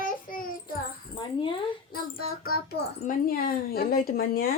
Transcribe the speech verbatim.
ಮನ್ಯ ಮನ್ಯ ಎಲ್ಲೋಯ್ತು ಮನ್ಯ